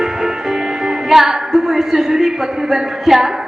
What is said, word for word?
Я думаю, що журі потрібен час.